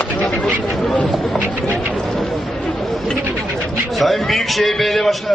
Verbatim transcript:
Sayın Büyükşehir Belediye Başkanı